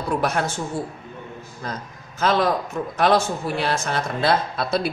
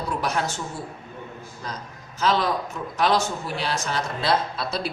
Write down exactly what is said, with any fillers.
perubahan suhu. Nah, kalau kalau suhunya sangat rendah atau di